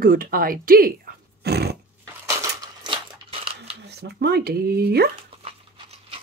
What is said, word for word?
good idea. It's not my idea.